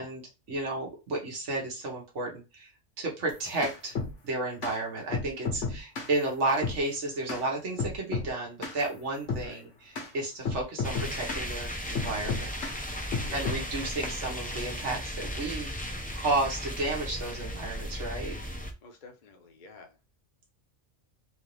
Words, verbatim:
And, you know, what you said is so important to protect their environment. I think it's in a lot of cases, there's a lot of things that could be done, but that one thing is to focus on protecting their environment and reducing some of the impacts that we cause to damage those environments, right? Most definitely, yeah.